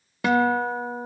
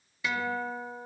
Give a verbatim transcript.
(no speech)